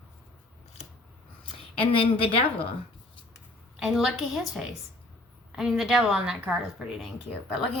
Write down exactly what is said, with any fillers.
And then the devil. And look at his face. I mean, the devil on that card is pretty dang cute. But look at